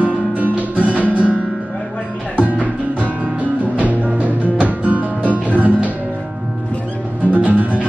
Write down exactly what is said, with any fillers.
(no speech)